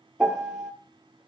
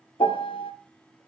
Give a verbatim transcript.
(no speech)